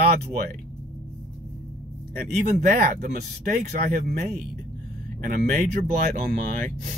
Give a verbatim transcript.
God's way. And even that, the mistakes I have made, and a major blight on my